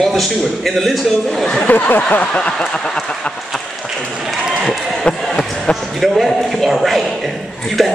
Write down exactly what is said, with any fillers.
Martha Stewart, and the list goes on. You know what? You are right. You got